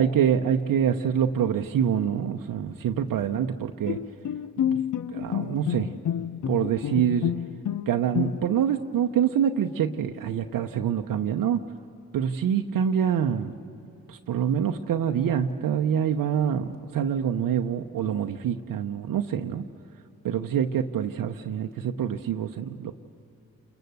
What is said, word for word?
hay que, hay que hacerlo progresivo, ¿no? O sea, siempre para adelante, porque, no sé, por decir, cada, por no, no que no sea una cliché que ay, a cada segundo cambia, ¿no? Pero sí cambia, pues por lo menos cada día, cada día ahí va, sale algo nuevo, o lo modifican, o no sé, ¿no? Pero sí hay que actualizarse, hay que ser progresivos en lo